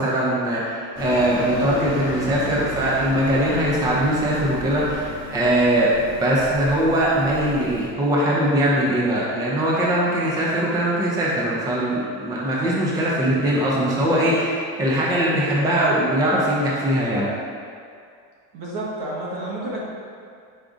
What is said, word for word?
مثلا آه، متارجت انه يسافر، فالمجالين هيساعدوه يسافر وكده. آه، بس هو ما ي- هو حابب يعمل ايه بقى، لان هو كده ممكن يسافر وكده ممكن يسافر، فما فيش مشكله في الاتنين اصلا، بس هو ايه الحاجه اللي بيحبها ويعرف ينجح فيها يعني. بالظبط. عامة انا ممكن